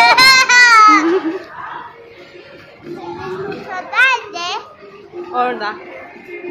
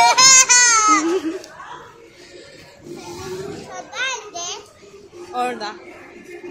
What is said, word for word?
Orada.